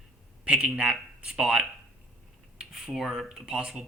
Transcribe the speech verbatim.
picking that spot for the possible